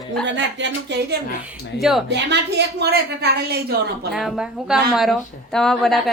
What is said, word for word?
મને અત્યારનું કહી દેમ ને જો બેમાંથી એક મળે તો તારે લઈ જવાનો પડે. હું કામ મારો તમારા બધા